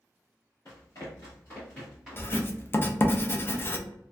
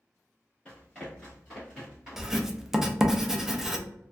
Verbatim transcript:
(no speech)